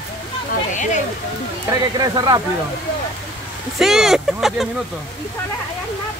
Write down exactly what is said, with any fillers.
¿Cree que crece rápido? Sí. ¿En unos diez minutos?